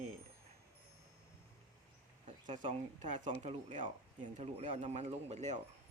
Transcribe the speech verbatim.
นี่ถ้าซองถ้าซองทะลุแล้วอย่างทะลุแล้วน้ำมันลงหมดแล้ว